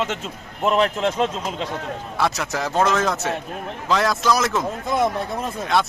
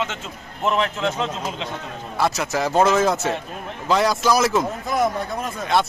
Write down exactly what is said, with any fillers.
আমাদের বড় ভাই চলে আসলো, জুমুল গাছা চলে আসলো। আচ্ছা আচ্ছা, বড় ভাই আছে। ভাই আসসালামু আলাইকুম। ওয়া আলাইকুম আসসালাম, কেমন আছেন?